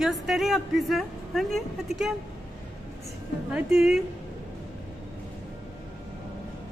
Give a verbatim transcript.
Gösteri yap bize. Hadi, hadi gel. Hadi.